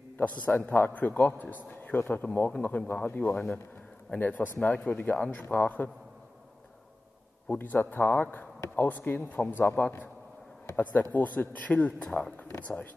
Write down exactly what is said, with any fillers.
dass es ein Tag für Gott ist. Ich hörte heute Morgen noch im Radio eine, eine etwas merkwürdige Ansprache, wo dieser Tag, ausgehend vom Sabbat, als der große Chill-Tag bezeichnet